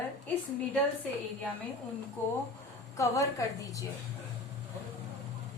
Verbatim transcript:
इस मिडल से एरिया में उनको कवर कर दीजिए।